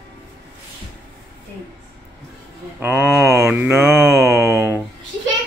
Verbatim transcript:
Oh no.